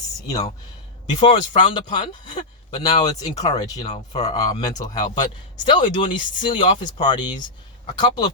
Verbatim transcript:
you know, before it was frowned upon, but now it's encouraged, you know, for uh, mental health. But still, we're doing these silly office parties. A couple of